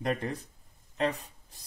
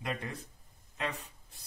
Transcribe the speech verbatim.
that is f